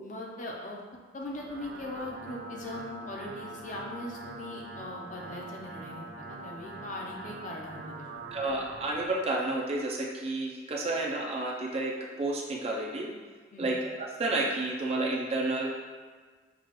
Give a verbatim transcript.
मग ते अ, फक्त म्हणजे तुम्ही केवळ ग्रुपिझम, पॉलिटिक्स यामुळेच तुम्ही अ, बदलायचा निर्णय घेतला का त्यावेळी? का आणि काही कारणं होती त्याच्यात? अ, आणि पण कारणं होते जसं की कसं आहे ना अ, तिथं एक पोस्ट निघालेली. लाइक हं. असतं ना की तुम्हाला इंटर्नल